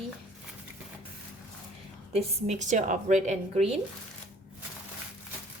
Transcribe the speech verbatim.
this mixture of red and green.